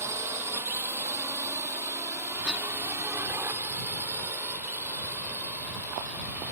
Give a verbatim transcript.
(no speech)